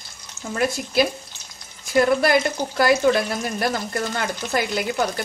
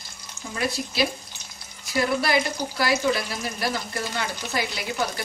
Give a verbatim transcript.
നമ്മുടെ ചിക്കൻ ചെറുതായിട്ട് കുക്കായി തുടങ്ങുന്നുണ്ട്. നമുക്കിതൊന്ന് അടുത്ത സൈഡിലേക്ക് പതുക്കെ